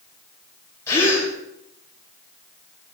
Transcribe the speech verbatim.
(no speech)